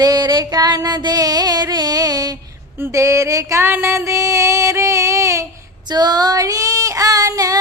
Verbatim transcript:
दे रे कान दे रे दे रे कान दे रे चोळी आन